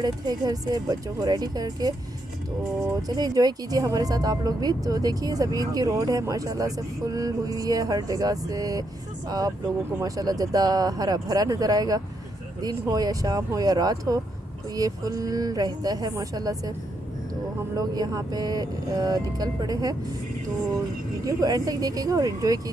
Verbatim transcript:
थे घर से बच्चों को रेडी करके। तो चलिए एंजॉय कीजिए हमारे साथ आप लोग भी। तो देखिए ज़मीन की रोड है माशाल्लाह से फुल हुई हुई है, हर जगह से आप लोगों को माशाल्लाह जद्दा हरा भरा नज़र आएगा। दिन हो या शाम हो या रात हो तो ये फुल रहता है माशाल्लाह से। तो हम लोग यहाँ पे निकल पड़े हैं, तो वीडियो को एंड तक देखिएगा और एंजॉय कीजिए।